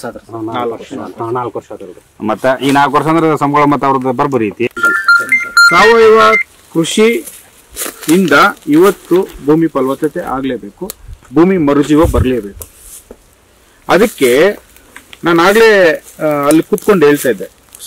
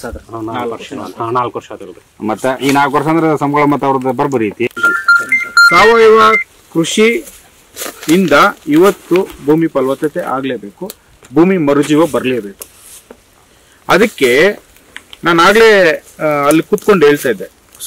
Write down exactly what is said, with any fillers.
ನಾಲ್ಕು ವರ್ಷ ಮತ್ತೆ ಈ ನಾಲ್ಕು ವರ್ಷ ಅಂದ್ರೆ ಸಂಬಳ ಮತ್ತೆ ಅವ್ರದ್ದು ಬರ್ಬರಿ ಐತಿ. ಸಾವಯವ ಕೃಷಿ ಇಂದ ಇವತ್ತು ಭೂಮಿ ಫಲವತ್ತತೆ ಆಗ್ಲೇಬೇಕು, ಭೂಮಿ ಮರುಜೀವ ಬರ್ಲೇಬೇಕು. ಅದಕ್ಕೆ ನಾನು ಆಗ್ಲೇ ಅಲ್ಲಿ ಕೂತ್ಕೊಂಡು ಹೇಳ್ತಾ ಇದ್ದೆ,